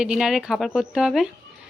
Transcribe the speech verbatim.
ডিনারে খাবার করতে হবে।